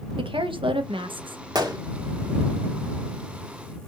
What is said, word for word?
The carriage load of masks.